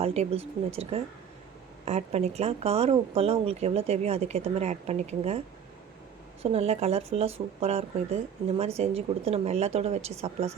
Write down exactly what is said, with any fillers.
கால் table spoon வச்சுருக்கேன், add பண்ணிக்கலாம். காரம் உப்பெல்லாம் உங்களுக்கு எவ்வளோ தேவையோ அதுக்கேற்ற மாதிரி ஆட் பண்ணிக்கோங்க. ஸோ நல்லா கலர்ஃபுல்லாக சூப்பராக இருக்கும் இது. இந்த மாதிரி செஞ்சு கொடுத்து நம்ம எல்லாத்தோடு வச்சு சாப்பிடலாம்.